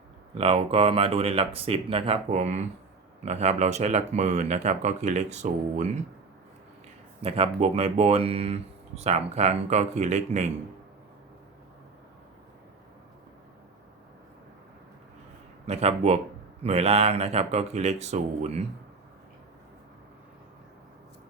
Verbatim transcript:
เราก็มาดูในหลักสิบนะครับผมนะครับเราใช้หลักหมื่นนะครับก็คือเลขศูนย์นะครับบวกหน่วยบนสามครั้งก็คือเลขหนึ่งนะครับบวกหน่วยล่างนะครับก็คือเลขศูนย์